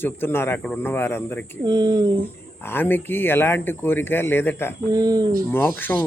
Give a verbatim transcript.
చెప్తున్నారు అక్కడ ఉన్న వారందరికీ. ఆమెకి ఎలాంటి కోరిక లేదట, మోక్షం